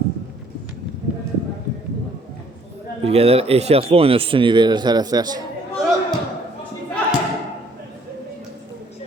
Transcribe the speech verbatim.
Bir qədər ehtiyatlı oyuna üstünlük verir tərəflər.